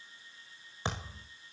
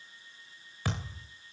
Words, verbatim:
(no speech)